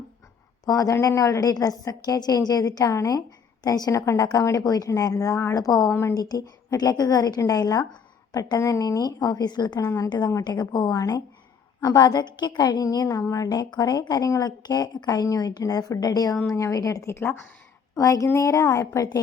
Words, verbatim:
അപ്പോൾ അതുകൊണ്ട് തന്നെ ഓൾറെഡി ഡ്രസ്സൊക്കെ ചേഞ്ച് ചെയ്തിട്ടാണ് ടെൻഷനൊക്കെ ഉണ്ടാക്കാൻ വേണ്ടി പോയിട്ടുണ്ടായിരുന്നത്. ആൾ പോകാൻ വേണ്ടിയിട്ട് വീട്ടിലേക്ക് കയറിയിട്ടുണ്ടായില്ല. പെട്ടെന്ന് തന്നെ ഇനി ഓഫീസിലെത്തണം എന്ന് പറഞ്ഞിട്ട് അങ്ങോട്ടേക്ക് പോവുകയാണ്. അപ്പോൾ അതൊക്കെ കഴിഞ്ഞ് നമ്മളുടെ കുറേ കാര്യങ്ങളൊക്കെ കഴിഞ്ഞ് പോയിട്ടുണ്ട്. ഫുഡ് അടിയാവുമെന്ന് ഞാൻ വീഡിയോ എടുത്തിട്ടില്ല. വൈകുന്നേരം ആയപ്പോഴത്തേക്ക്